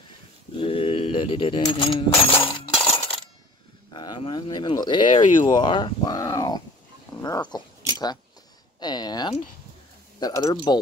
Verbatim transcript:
Um, I didn't even look. There you are. Wow. A miracle. Okay. And that other bolt.